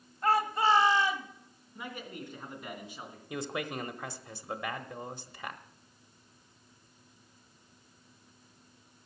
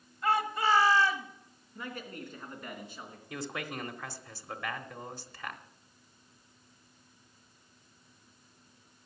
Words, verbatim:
Advan! Can I get leave to have a bed and shelter? He was quaking on the precipice of a bad billows attack.